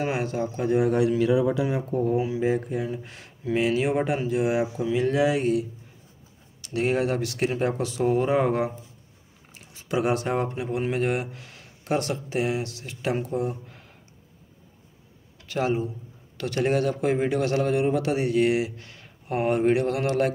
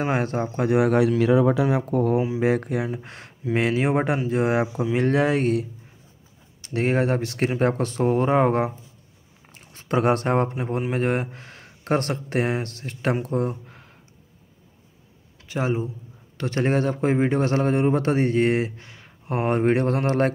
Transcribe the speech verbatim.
है तो आपका जो है गाइस मिरर बटन में आपको home, back and menu button जो है आपको मिल जाएगी। देखिए गाइस आप स्क्रीन पे आपको शो हो रहा होगा, उस प्रकार से आप अपने फ़ोन में जो है कर सकते हैं सिस्टम को चालू। तो चलिए गाइस आपको ये वीडियो कैसा लगा ज़रूर बता दीजिए, और वीडियो पसंद हो लाइक